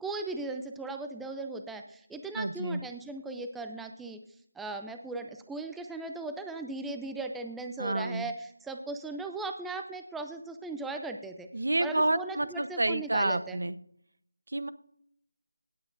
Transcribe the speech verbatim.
कोई भी रीज़न से थोड़ा बहुत इधर-उधर होता है। इतना हाँ जी, क्यों हाँ जी। अटेंशन को ये करना कि अ, मैं पूरा स्कूल के समय तो होता था ना धीरे-धीरे अटेंडेंस हो रहा है, हाँ, सबको सुन रहे हो, वो अपने आप में एक प्रोसेस तो उसको एन्जॉय करते थे। ये और अभी बहुत फ़ोन है तो फट मतलब से फ़ोन सही कहा निकाल लेते हैं। आपने कि